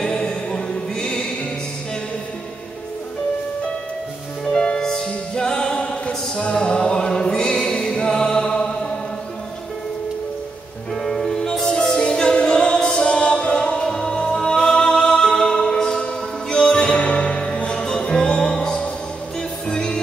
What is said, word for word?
volviste, si ya empezaba a olvidar. No sé si ya lo sabrás, lloré cuando vos te fuiste.